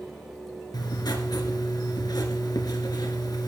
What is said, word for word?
(no speech)